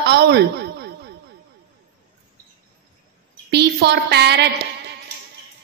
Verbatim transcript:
owl. P for parrot.